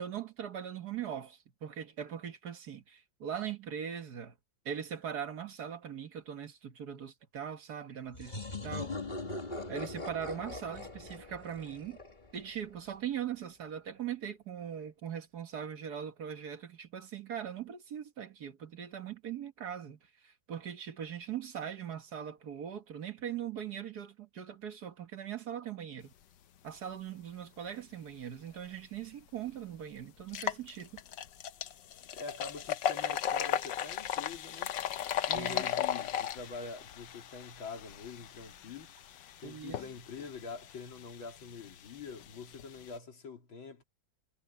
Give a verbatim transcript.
Eu não tô trabalhando home office, porque é porque, tipo assim, lá na empresa, eles separaram uma sala para mim, que eu tô na estrutura do hospital, sabe, da matriz do hospital. Aí eles separaram uma sala específica para mim, e, tipo, só tem eu nessa sala. Eu até comentei com, com o responsável geral do projeto que, tipo assim, cara, eu não preciso estar aqui, eu poderia estar muito bem na minha casa. Porque, tipo, a gente não sai de uma sala para o outro, nem para ir no banheiro de, outro, de outra pessoa, porque na minha sala tem um banheiro. A sala do- dos meus colegas tem banheiros, então a gente nem se encontra no banheiro, então não faz sentido. É, acaba que fica mais fácil até a empresa, né? Em vez de, de trabalhar, de você ficar em casa mesmo, tranquilo, tem que ir pra empresa, ga- querendo ou não, gasta energia, você também gasta seu tempo.